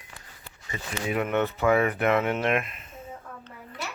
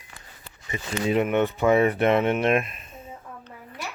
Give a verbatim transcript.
Put the needle nose pliers down in there.